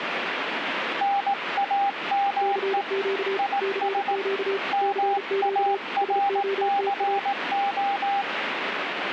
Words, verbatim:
(no speech)